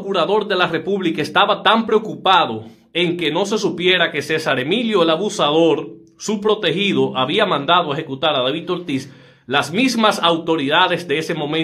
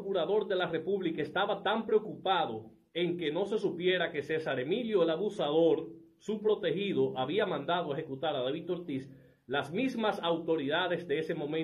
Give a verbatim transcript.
procurador de la República estaba tan preocupado en que no se supiera que César Emilio, el abusador, su protegido, había mandado a ejecutar a David Ortiz, las mismas autoridades de ese momento